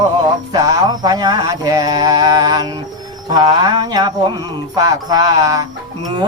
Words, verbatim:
อกสาวพญาแทนพญาผมฝากฟ้ามือ